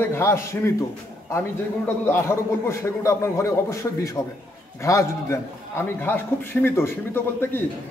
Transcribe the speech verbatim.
ঘাস সীমিত, আমি যে গরুটা দুধ আঠারো বলবো সে গরুটা আপনার ঘরে অবশ্যই বিশ হবে ঘাস যদি দেন। আমি ঘাস খুব সীমিত, সীমিত বলতে কি